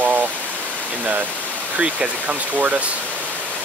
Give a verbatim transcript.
fall in the creek as it comes toward us.